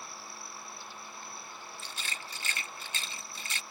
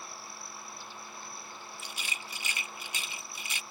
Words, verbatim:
(no speech)